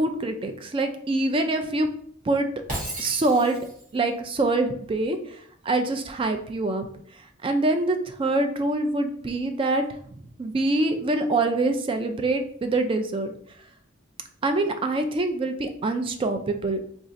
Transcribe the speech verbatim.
food critics. Like, even if you put salt, like Salt Bay, I'll just hype you up. And then the third rule would be that we will always celebrate with a dessert. I mean, I think we'll be unstoppable.